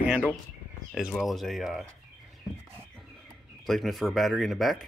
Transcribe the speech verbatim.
handle, as well as a uh, placement for a battery in the back.